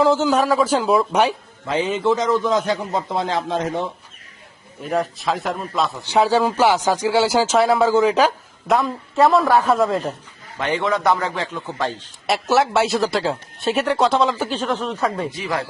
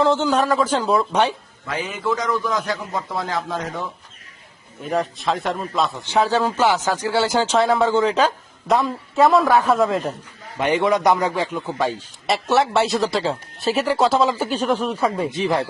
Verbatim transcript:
ওজন ধারণা করছেন ভাই? ভাই এই গরুটার ওজন আছে এখন বর্তমানে আপনার হলো এটা সাড়ে চার মণ প্লাস আছে। সাড়ে চার মণ প্লাস। আজকের কালেকশনে ছয় নাম্বার গরু। এটা দাম কেমন রাখা যাবে এটা? ভাই এই গরুটার দাম রাখবো এক লক্ষ বাইশ এক লাখ বাইশ হাজার টাকা। সেক্ষেত্রে কথা বলার তো কিছুটা সুযোগ থাকবে? জি ভাই।